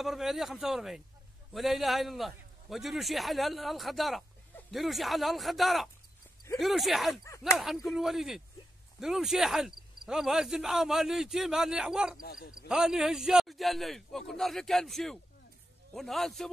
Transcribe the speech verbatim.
أربعين ريال خمسة وأربعين ولا اله الا الله. وديروا شي حل هالخضاره، ديروا شي حل هالخضاره، ديروا شي حل، الله يرحمكم الوالدين، ديروا شي حل. راهم هازين معاهم ها اللي يتيم ها اللي عور ها اللي هجاج ديال الليل، وكنا رجال كنمشيو ونهار